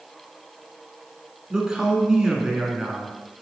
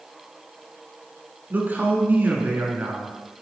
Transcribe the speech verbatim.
Look how near they are now.